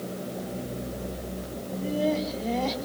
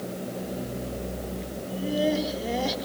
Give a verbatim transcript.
(no speech)